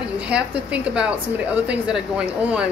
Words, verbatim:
You have to think about some of the other things that are going on